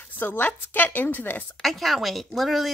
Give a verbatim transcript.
So let's get into this. I can't wait. Literally